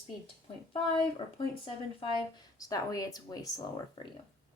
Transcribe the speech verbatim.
speed to zero point five or zero point seven five, so that way it's way slower for you.